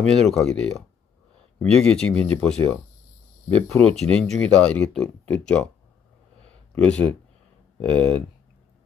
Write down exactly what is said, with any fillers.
화면으로 가게 돼요. 여기에 지금 현재 보세요. 몇 프로 진행 중이다 이렇게 떴, 떴죠. 그래서 에,